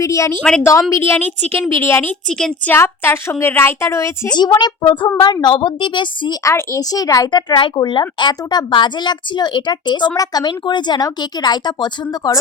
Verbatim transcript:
বিরিয়ানি মানে dum biryani, chicken biryani, chicken চাপ, তার সঙ্গে রায়তা রয়েছে। জীবনে প্রথমবার নবদ্বীপ এসেছি আর এসেই রায়তা ট্রাই করলাম, এতটা বাজে লাগছিল এটা টেস্ট। তোমরা কমেন্ট করে জানাও কে কে রায়তা পছন্দ করো।